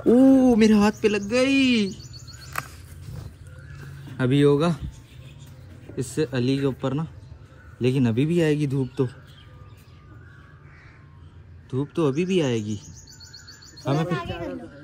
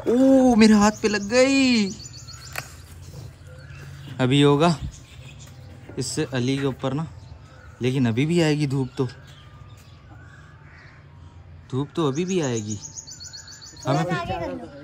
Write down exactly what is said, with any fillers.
ओ मेरे हाथ पे लग गई। अभी होगा इससे अली के ऊपर ना, लेकिन अभी भी आएगी धूप, तो धूप तो अभी भी आएगी हमें।